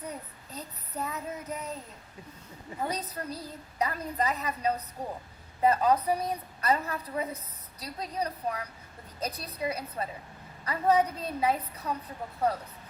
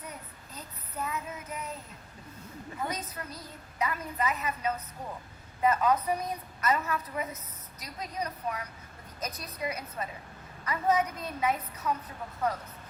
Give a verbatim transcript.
It's Saturday. At least for me, that means I have no school. That also means I don't have to wear this stupid uniform with the itchy skirt and sweater. I'm glad to be in nice, comfortable clothes.